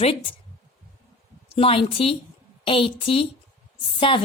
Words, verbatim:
ninety, eighty, seventy